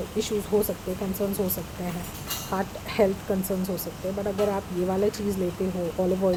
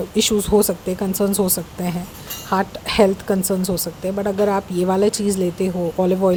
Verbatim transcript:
Issues हो सकते हैं, कंसर्न्स हो सकते हैं, हार्ट हेल्थ कंसर्न्स हो सकते हैं। बट अगर आप ये वाला चीज़ लेते हो, ऑलिव ऑयल